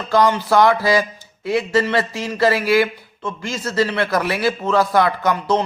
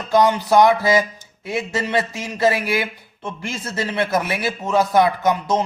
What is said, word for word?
काम साठ है, एक दिन में तीन करेंगे तो बीस दिन में कर लेंगे पूरा साठ काम दोनों।